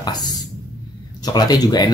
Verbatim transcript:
pas. Coklatnya juga enak.